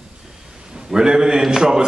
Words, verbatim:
We're living in troubled